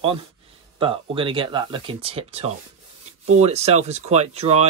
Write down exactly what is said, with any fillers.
on, but we're going to get that looking tip top. Board itself is quite dry.